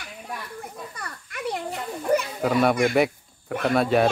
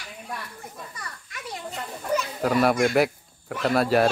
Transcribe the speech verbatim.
Karena bebek terkena jari.